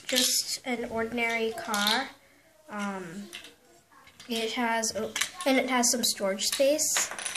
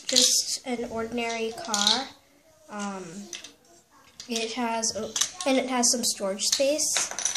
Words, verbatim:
just an ordinary car. Um, it has, oh, and it has some storage space.